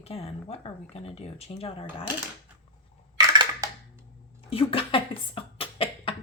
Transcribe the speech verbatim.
Again, what are we going to do? Change out our die? You guys, okay.